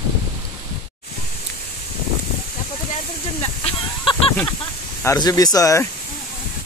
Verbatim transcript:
Dapat air terjun enggak? Harusnya bisa ya.